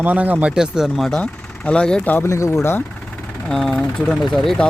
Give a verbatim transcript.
సమానంగా మట్టేస్తుంది అనమాట. అలాగే టాప్ లింక్ కూడా చూడండి ఒకసారి. టాప్